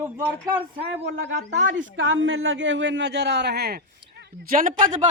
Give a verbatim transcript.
जो वर्कर्स हैं वो लगातार इस काम में लगे हुए नजर आ रहे हैं। जनपद